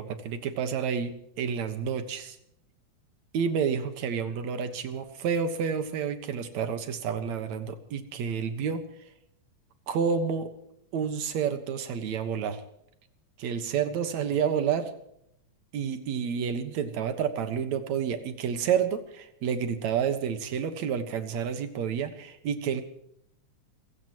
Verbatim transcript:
tiene que pasar ahí en las noches. Y me dijo que había un olor a chivo feo, feo, feo y que los perros estaban ladrando y que él vio cómo un cerdo salía a volar. Que el cerdo salía a volar y, y él intentaba atraparlo y no podía. Y que el cerdo le gritaba desde el cielo que lo alcanzara si podía y que él